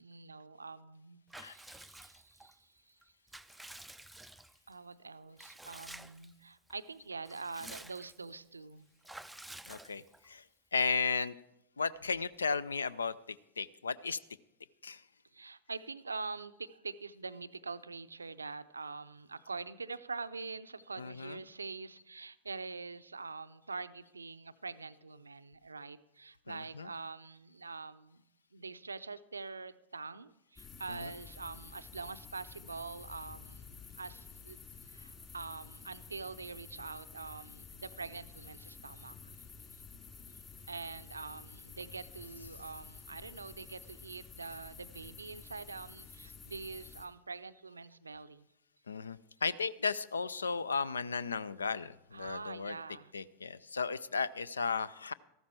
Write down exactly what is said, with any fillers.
No. Um. Uh, what else? Um. I think yeah. Uh, those those two. Okay. And what can you tell me about Tick Tick? What is Tick Tick? I think um Tik Tik is the mythical creature that um according to the province of Mm-hmm. Conversation says it is um targeting a pregnant woman, right? Like Mm-hmm. um um they stretch as their tongue as um as long as possible um as um until they reach out um the pregnant woman's stomach, and um they get to um I don't know, they get to eat the the baby inside um this um pregnant woman's belly. Mm-hmm. I think that's also uh, manananggal, the, the Ah, word yeah. Tick Tick, yes. So it's a, it's a,